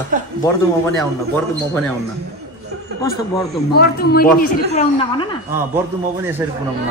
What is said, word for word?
बर्दुमा पनि आउन बर्दुमा पनि आउन कस्तो बर्दुमा बर्दुमा पनि यसरी पुराउन भन न अ बर्दुमा पनि यसरी पुराउन